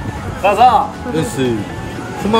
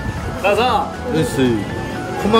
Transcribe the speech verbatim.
가자. 됐어. 그만.